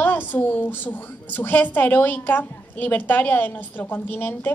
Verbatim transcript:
Toda su, su, su gesta heroica, libertaria de nuestro continente,